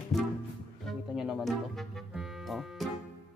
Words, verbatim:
Kita nyo naman to. Oh.